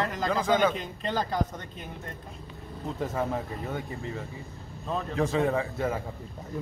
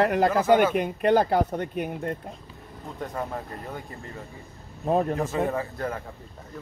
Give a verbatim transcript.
¿En la yo casa no de quién? ¿Qué es la casa de quién de esta? Usted sabe más que yo de quién vive aquí. No, yo, yo no soy de la, de la capital. Yo